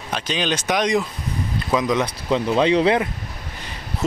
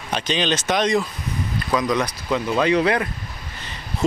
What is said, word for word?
Aquí en el estadio, cuando, las, cuando va a llover,